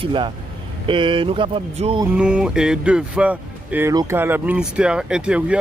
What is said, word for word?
là. Et nous sommes capables de dire nous devant le local ministère intérieur.